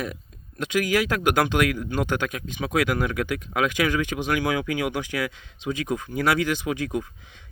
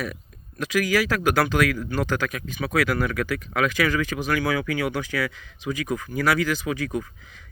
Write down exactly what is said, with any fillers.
Znaczy ja i tak dam tutaj notę tak jak mi smakuje ten energetyk, ale chciałem żebyście poznali moją opinię odnośnie słodzików. Nienawidzę słodzików.